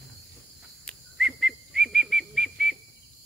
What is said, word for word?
(no speech)